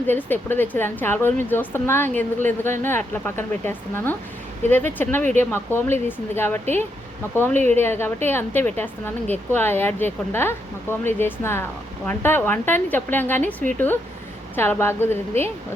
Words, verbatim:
తెలిస్తే ఎప్పుడో తెచ్చేదాన్ని. చాలా రోజులు మీరు చూస్తున్నా ఇంకెందుకు ఎందుకని అట్లా పక్కన పెట్టేస్తున్నాను. ఇదైతే చిన్న వీడియో మా కోమలి తీసింది కాబట్టి, మా కోమలి వీడియో కాబట్టి అంతే పెట్టేస్తున్నాను, ఇంకెక్కువ యాడ్ చేయకుండా. మా కోమలి చేసిన వంట వంట అని చెప్పలేం కానీ స్వీటు చాలా బాగా కుదిరింది.